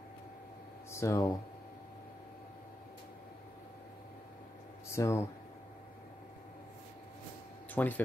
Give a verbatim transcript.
So, so, twenty fifteen.